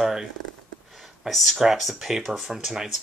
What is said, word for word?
Sorry. My scraps of paper from tonight's